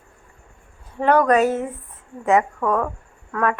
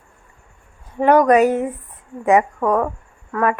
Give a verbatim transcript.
hello guys, দেখো mutton